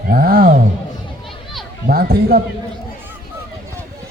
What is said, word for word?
อ้าวบางทีก็